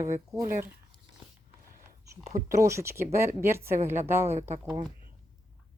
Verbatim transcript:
колір, щоб хоч трошечки берці виглядали отако